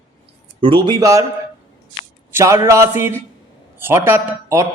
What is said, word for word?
রবিবার চার রাশির হঠাৎ